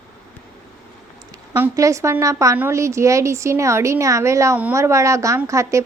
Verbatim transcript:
અંકલેશ્વરના પાનોલી જીઆઈડીસીને અડીને આવેલા ઉમરવાડા ગામ ખાતે